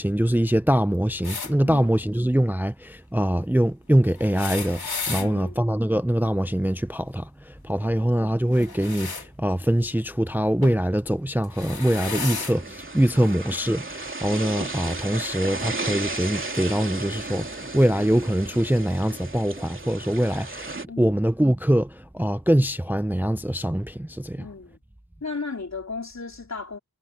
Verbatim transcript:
型就是一些大模型，那个大模型就是用来啊、呃、用用给 A I 的，然后呢放到那个那个大模型里面去跑它，跑它以后呢，它就会给你呃分析出它未来的走向和未来的预测预测模式，然后呢啊、呃、同时它可以给你给到你就是说未来有可能出现哪样子的爆款，或者说未来我们的顾客啊、呃、更喜欢哪样子的商品，是这样。那那你的公司是大公